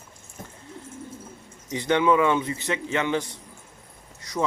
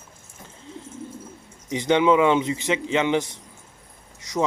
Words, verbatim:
İzlenme oranımız yüksek. Yalnız şu